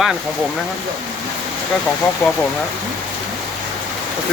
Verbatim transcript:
บ้านของผมนะครับก็ของครอบครัวผมครับ